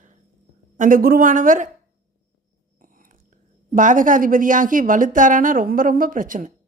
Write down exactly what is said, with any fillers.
அந்த குருவானவர் பாதகாதிபதியாகி வலுத்தாரானா ரொம்ப ரொம்ப பிரச்சனை.